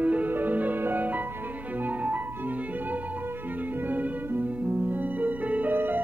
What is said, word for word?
(no speech)